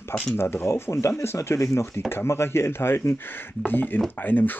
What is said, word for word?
passen da drauf. Und dann ist natürlich noch die Kamera hier enthalten, die in einem